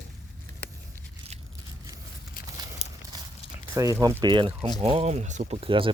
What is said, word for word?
ใส่หอมเปรี้ยวหอมหอมซุปมะเขือใส่